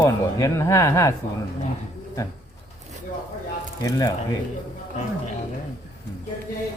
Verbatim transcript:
คนเห็นห้าห้าศูนย์เห็นแล้วพี่